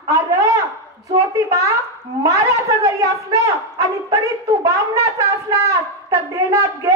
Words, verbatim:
अरे ज्योतिबा माराचं जरी असलं आणि तरी तू बामणाचा असला तर देण्यात